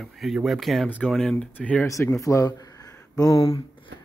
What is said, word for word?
Here your webcam is going in to here, signal flow, boom.